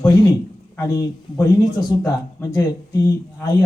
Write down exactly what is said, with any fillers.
बहिणी आणि बहिणीचं सुद्धा म्हणजे ती आई